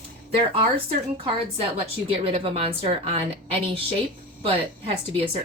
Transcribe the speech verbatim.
There are certain cards that let you get rid of a monster on any shape, but has to be a certain